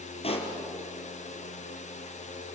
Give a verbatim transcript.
(no speech)